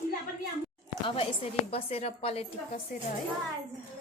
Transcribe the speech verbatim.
अब यसरी बसेर पलेटी कसेर है